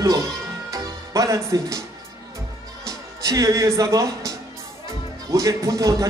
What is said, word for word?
Look, balance it. Three years ago, we get put out